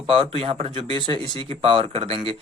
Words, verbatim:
Power, तो यहाँ पर जो बेस है इसी की पावर कर देंगे।